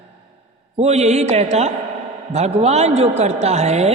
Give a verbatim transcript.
वो यही कहता, भगवान जो करता है